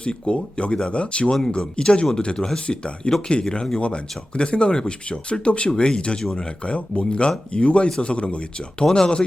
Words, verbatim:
수 있고 여기다가 지원금, 이자 지원도 제대로 할 수 있다. 이렇게 얘기를 하는 경우가 많죠. 근데 생각을 해보십시오. 쓸데없이 왜 이자 지원을 할까요? 뭔가 이유가 있어서 그런 거겠죠. 더 나아가서